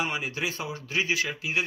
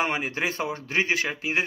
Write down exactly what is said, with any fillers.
باندې درې سوه درې دېرش پنځه